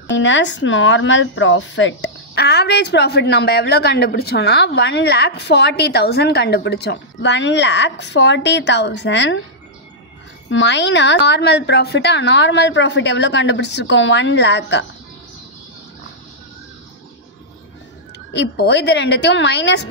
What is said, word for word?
minus normal profit. Average profit நம்ம எவ்வளோ கண்டுபிடிச்சோம்னா one lakh forty thousand கண்டுபிடிச்சோம். one lakh forty thousand minus normal profit. normal profit எவ்வளோ கண்டுபிடிச்சிருக்கோம்? one lakh. இப்போ இது ரெண்டுத்தையும் மைனஸ்